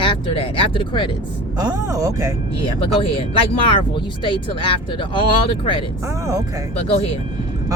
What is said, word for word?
after that, after the credits. Oh, okay. Yeah, but go oh. ahead. Like Marvel, you stay till after the all the credits. Oh, okay. But go ahead.